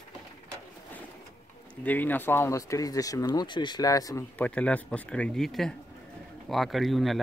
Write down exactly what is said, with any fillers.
devynios valandos trisdešimt minučių išleisim pateles paskraidyti. Vakar jų neleidžiu.